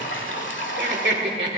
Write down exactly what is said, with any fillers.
(no speech)